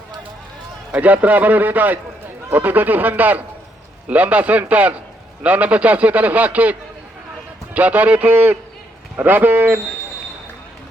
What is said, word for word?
যাত্রা আবারও হৃদয়, অভিজ্ঞ ডিফেন্ডার, লম্বা সেন্টার, নয় নম্বর চারশি তাহলে ফাঁক কিক, যথারীতি রবিন